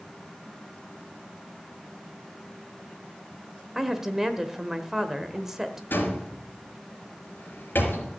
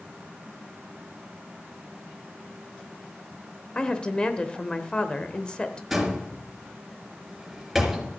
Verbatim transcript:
I have demanded from my father in Sit.